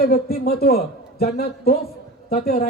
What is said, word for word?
व्यक्तिमत्व ज्यांना तोफ